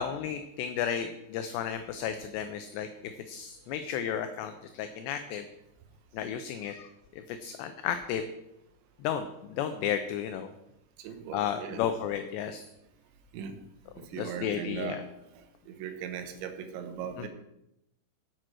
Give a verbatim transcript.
only thing that I just want to emphasize to them is like if it's make sure your account is like inactive, not using it. If it's inactive, don't don't dare to you know Simple. uh, Yeah. go for it. Yes, Yeah. so If you that's are the kind idea. of, if you're kind of skeptical about it,